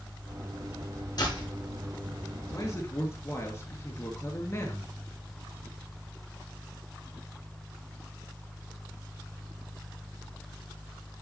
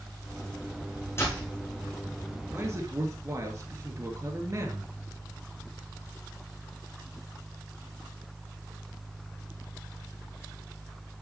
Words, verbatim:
Why is it worthwhile speaking to a clever man?